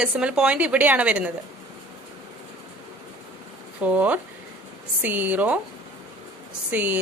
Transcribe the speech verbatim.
Decimal point ഇവിടെയാണ് വരുന്നത്. Four zero zero